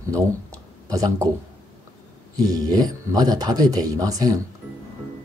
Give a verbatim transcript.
Non, pas encore.いいえ、まだ食べていません。